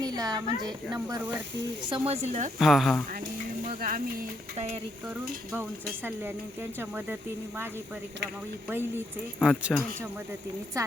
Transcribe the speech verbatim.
म्हणजे नंबरवरती समजलं हा हा आणि मग आम्ही तयारी करून भाऊंच्या सल्ल्याने त्यांच्या मदतीने माझी परिक्रमा ही पहिलीच आहे. अच्छा. त्यांच्या मदतीने